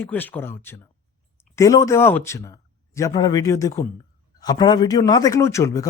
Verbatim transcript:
Request করা হচ্ছে না, তেলও দেওয়া হচ্ছে না যে আপনারা ভিডিও দেখুন। আপনারা ভিডিও না দেখলেও চলবে।